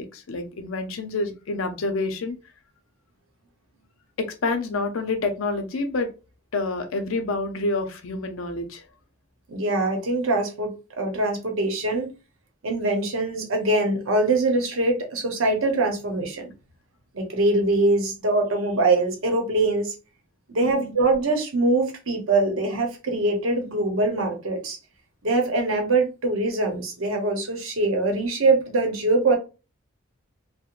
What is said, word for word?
like inventions is in observation expands not only technology but uh, every boundary of human knowledge. Yeah, I think transport uh, transportation inventions again. All these illustrate societal transformation, like railways, the automobiles, aeroplanes. They have not just moved people; they have created global markets. They have enabled tourism. They have also share, reshaped the geopolitics